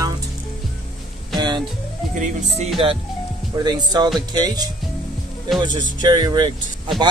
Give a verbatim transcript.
And you can even see that where they installed the cage, it was just jerry rigged. I bought